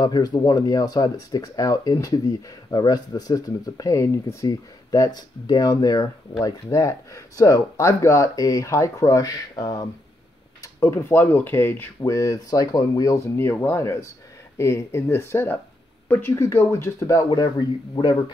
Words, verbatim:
Here's the one on the outside that sticks out into the uh, rest of the system. It's a pain. You can see that's down there like that. So I've got a high crush um, open flywheel cage with Cyclone wheels and Neo Rhinos in, in this setup. But you could go with just about whatever you, whatever